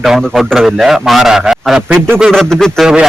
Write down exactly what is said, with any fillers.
வந்து கொட்டுறதில்லை, மாறாக அதை பெற்றுக்கொள்றதுக்கு தேவையான